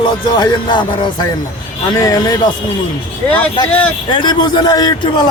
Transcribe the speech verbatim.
লজ্জা হাইয়েন না, আমারও চাইয়েন না, আমি এনেই বাঁচবো মরবো। এটি বুঝে না ইউটিউব